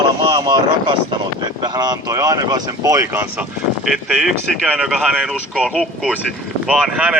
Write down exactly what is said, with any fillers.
Maailma on rakastanut, että hän antoi ainokaisen poikansa, ettei yksikään, joka hänen uskoon hukkuisi, vaan hänen